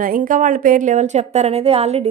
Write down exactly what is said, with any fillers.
ఇంకా వాళ్ళ పేర్లు ఎవరు చెప్తారనేది ఆల్రెడీ